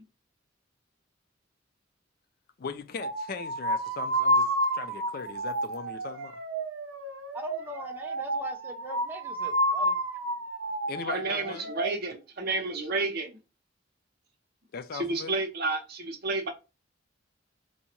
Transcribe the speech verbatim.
Well, you can't change your answer, so I'm just, I'm just trying to get clarity. Is that the woman you're talking about? I don't know her name. That's why I said girl from Makersville. Her Anybody got a name was name? Reagan. Her name was Reagan. That sounds She was familiar? played by. She was played by.